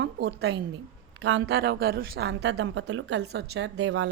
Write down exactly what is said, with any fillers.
పూర్తయింది. కాంతారావు గారు శాంత దంపతులు కలిసి వచ్చారు దేవాలయం.